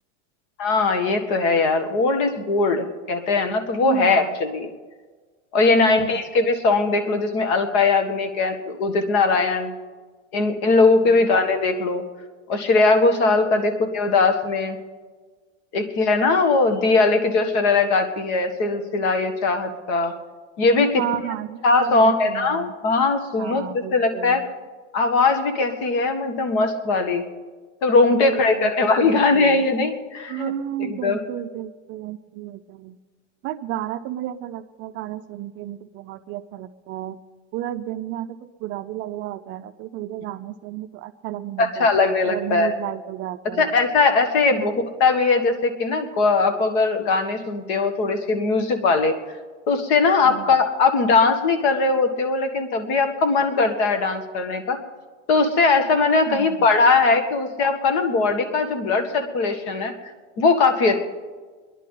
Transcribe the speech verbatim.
हाँ ये तो है यार, ओल्ड इज गोल्ड कहते हैं ना, तो वो है एक्चुअली। और ये नाइनटीज के भी सॉन्ग देख लो, जिसमें अलका याग्निक है, उदित नारायण, इन इन लोगों के भी गाने देख लो। और श्रेया घोषाल का देखो देवदास में, एक है ना वो दिया लेके जो शरारा गाती है, सिलसिला ये चाहत का, ये भी हाँ कितने हाँ, अच्छा सुना है सॉन्ग है ना। सुना है। हाँ सुनो हाँ तो जैसे लगता बिल्कुल। है, आवाज भी कैसी है वो एकदम मस्त वाली, तो रोंगटे खड़े करने वाली गाने हैं ये, नहीं हाँ एकदम। बिल्कुल बिल्कुल ऐसे ही होता है। बट गाना तो मुझे ऐसा लगता है, गाने सुन के मुझे बहुत ही अच्छा लगता है। पूरा दिन में ऐसा कुछ बुरा भी लग रहा होता है ना, तो थोड़ी देर गाने सुन लो तो अच्छा लगने लग अच्छा जाता है, लगने पूरा लगता है। मूड लाइट हो जाता अच्छा है। ऐसा ऐसे होता भी है, जैसे कि ना को- आप अगर गाने सुनते हो थोड़े से म्यूजिक वाले, तो उससे ना आपका, हाँ आप डांस नहीं कर रहे होते हो लेकिन तब भी आपका मन करता है डांस करने का। तो उससे ऐसा मैंने कहीं हाँ पढ़ा है कि उससे आपका ना बॉडी का जो ब्लड सर्कुलेशन है वो काफी